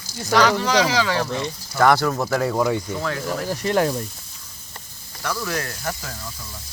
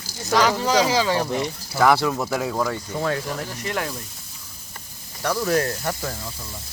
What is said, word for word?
চা আসুন বোতলে করা হয়েছে সেই লাগে ভাই দাদু রে হাত তো না মাশাআল্লাহ